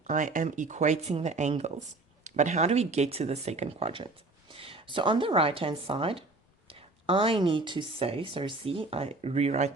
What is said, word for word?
I am equating the angles. But how do we get to the second quadrant? So on the right-hand side, I need to say, so see, I rewrite